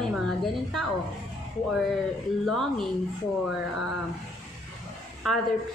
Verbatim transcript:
May mga ganun tao who are longing for um, other